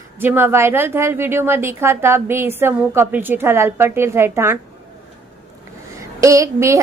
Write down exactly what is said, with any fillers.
જેમાં વાયરલ થયેલ વિડીયોમાં દેખાતા બે ઇસમો કપિલ જેઠાલાલ પટેલ રહેઠાણ એક બે